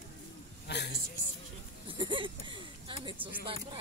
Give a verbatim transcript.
Aneh, susah.